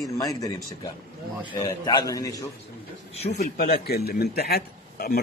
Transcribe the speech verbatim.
ما يقدر يمسكها. ما شاء الله. تعال هنا شوف شوف البلك من تحت